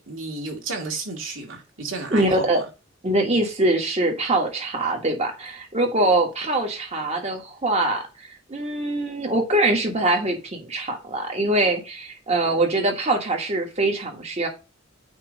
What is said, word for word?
你有这样的兴趣吗？有这样的爱好吗？你的你的意思是泡茶，对吧？如果泡茶的话，嗯，我个人是不太会品尝啦，因为呃，我觉得泡茶是非常需要